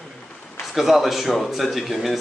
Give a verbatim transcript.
Сказали, що це тільки